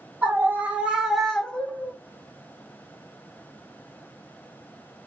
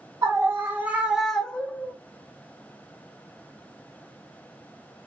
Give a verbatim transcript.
(no speech)